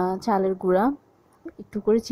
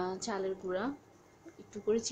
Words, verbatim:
চালের গুঁড়া একটু করে